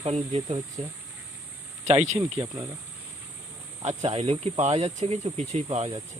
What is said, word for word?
এখন যেতে হচ্ছে। চাইছেন কি আপনারা? আর চাইলেও কি পাওয়া যাচ্ছে কিছু? কিছুই পাওয়া যাচ্ছে।